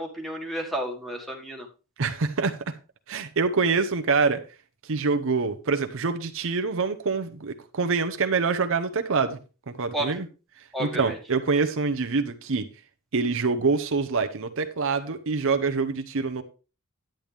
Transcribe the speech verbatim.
opinião universal, não é só minha, não. Eu conheço um cara que jogou, por exemplo, jogo de tiro, vamos com, convenhamos que é melhor jogar no teclado. Concorda Óbvio, comigo? Obviamente. Então, eu conheço um indivíduo que ele jogou Souls-like no teclado e joga jogo de tiro no